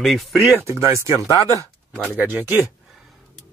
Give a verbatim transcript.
Meio fria, tem que dar uma esquentada. Dá uma ligadinha aqui.